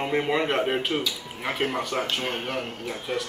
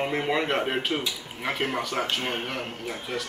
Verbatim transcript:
Me and Morgan got there too. I came outside chewing gum and got cussed